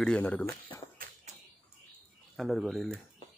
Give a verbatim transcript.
Video എല്ലാം എടുക്കുന്നത്. നല്ലൊരു കളിയല്ലേ?